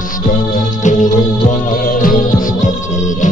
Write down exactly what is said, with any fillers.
Stay for a while.